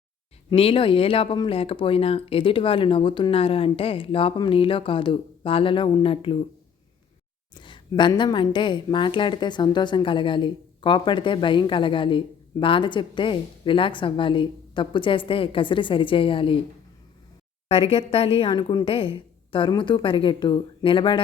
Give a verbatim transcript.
నీలో ఏ లోపం లేకపోయినా ఎదుటి వాళ్ళు నవ్వుతున్నారు అంటే లోపం నీలో కాదు, వాళ్ళలో ఉన్నట్లు. బంధం అంటే మాట్లాడితే సంతోషం కలగాలి, కోపడితే భయం కలగాలి, బాధ చెప్తే రిలాక్స్ అవ్వాలి, తప్పు చేస్తే కసిరి సరిచేయాలి. పరిగెత్తాలి అనుకుంటే తరుముతూ పరిగెట్టు, నిలబడ